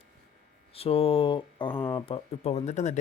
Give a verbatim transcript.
so இப்போ இப்போ வந்துட்டு அந்த